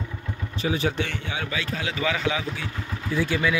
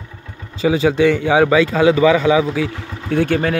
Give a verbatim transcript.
चलो चलते हैं यार। बाइक की हालत दोबारा ख़राब हो गई। ये देखिए मैंने